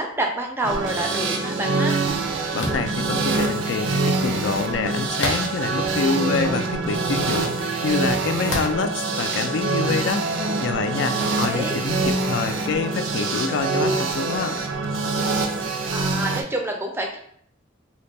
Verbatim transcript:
Lắp đặt ban đầu rồi là được ha bạn ha. Bản này thì có thể định kỳ cường độ đèn ánh sáng với lại mức tia u vê bằng thiết bị chuyên dụng như là cái máy đo lux và cảm biến u vê đó. Nhờ vậy nha, họ điều chỉnh kịp thời cái phát hiện rủi ro cho áp dụng đó. À, nói chung là cũng phải